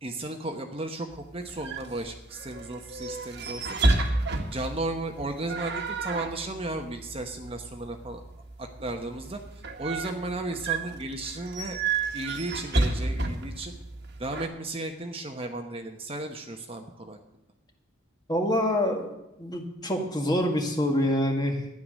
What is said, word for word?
İnsanın yapıları çok kompleks olduğundan bağışıklık sistemimiz olsun, sinir sistemimiz olsun. Canlı organizmalardaki tam anlaşılamıyor abi bilgisayar simülasyonlarına falan aktardığımızda. O yüzden ben abi insanlığın gelişimi ve iyiliği için, geleceği iyiliği için devam etmesi gerektiğini düşünüyorum hayvan deneylerinin. Sen ne düşünüyorsun abi bu konu hakkında? Valla bu çok zor bir soru yani.